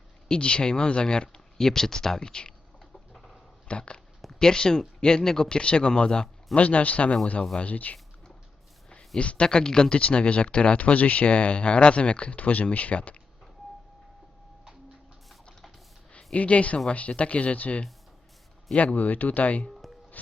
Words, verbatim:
i dzisiaj mam zamiar je przedstawić. Tak. Pierwszym, jednego pierwszego moda można już samemu zauważyć. Jest taka gigantyczna wieża, która tworzy się razem jak tworzymy świat. I w niej są właśnie takie rzeczy, jak były tutaj.